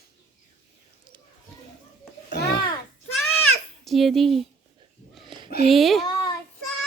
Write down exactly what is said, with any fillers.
দিয়ে দি এ